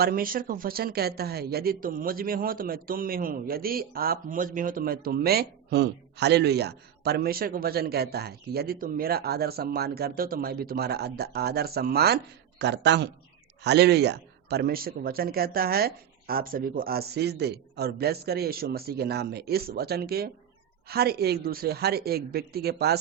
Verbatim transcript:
परमेश्वर का वचन कहता है यदि तुम मुझ में हो तो मैं तुम में हूँ, यदि आप मुझ में हो तो मैं तुम में हूँ। हालेलुया। परमेश्वर का वचन कहता है कि यदि तुम मेरा आदर सम्मान करते हो तो मैं भी तुम्हारा आदर सम्मान करता हूँ। हालेलुया। परमेश्वर का वचन कहता है। आप सभी को आशीष दे और ब्लेस करे यीशु मसीह के नाम में। इस वचन के हर एक दूसरे हर एक व्यक्ति के पास